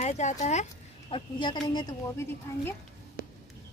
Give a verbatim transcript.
जाता है और पूजा करेंगे तो वो भी दिखाएंगे।